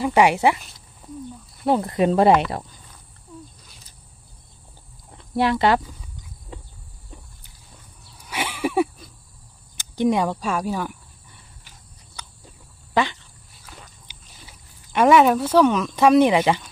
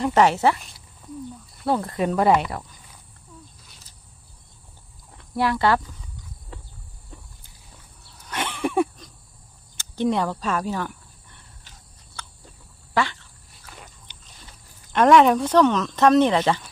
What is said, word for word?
ข้างใต้ซะลงก็ขึ้นบ่ได้ดอกย่างกับ กินเนื้อบักพร้าวพี่น้องปะเอาล่ะท่านผู้ชมทำนี่แหละจ้ะ